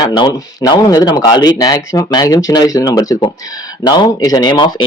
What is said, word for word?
Noun நவுனுங்கிறது நமக்கு already maximum maximum சின்ன வயசுல இருந்து நம்ம படிச்சிருக்கோம். Noun is a name of